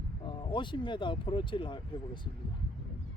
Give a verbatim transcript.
오십 미터 어프로치를 해보겠습니다.